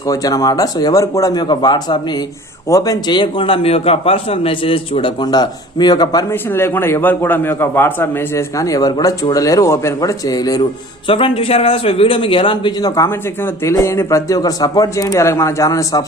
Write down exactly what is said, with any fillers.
చేసుకోవచ్చు అనమాట. సో ఎవరు కూడా మీ యొక్క వాట్సాప్ని ఓపెన్ చేయకుండా, మీ యొక్క పర్సనల్ మెసేజెస్ చూడకుండా, మీ యొక్క పర్మిషన్ లేకుండా ఎవరు కూడా మీ యొక్క వాట్సాప్ మెసేజ్ కానీ ఎవరు కూడా చూడలేరు, ఓపెన్ కూడా చేయలేరు. సో ఫ్రెండ్స్ చూశారు కదా. సో వీడియో మీకు ఎలా అనిపించిందో కామెంట్ సెక్షన్ లో తెలియజేయండి. ప్రతి ఒక్కరు సపోర్ట్ చేయండి. అలాగే మన ఛానల్